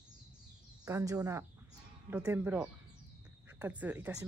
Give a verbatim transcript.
頑丈な露天風呂復活いたします。